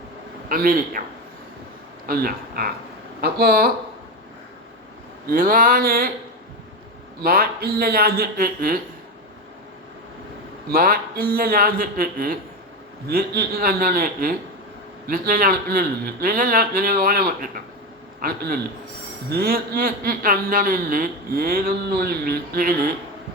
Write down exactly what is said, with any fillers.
അങ്ങനെയാണ് അല്ല ആ അപ്പോൾ ഇറാന് മാറ്റുന്ന രാജ്യത്തേക്ക് മാറ്റുന്ന രാജ്യത്തേക്ക് ബ്രിട്ടീഷ് കണ്ടതിലേക്ക് ബ്രിട്ടൻ നടക്കുന്നുണ്ട് ബ്രിട്ടനല്ല ഓല പൊട്ടിട്ടം നടക്കുന്നുണ്ട് ബ്രിട്ടീഷ് കണ്ടതിന് ഏതൊന്നും ബ്രിട്ടന്